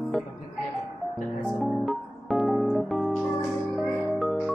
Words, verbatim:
(no speech)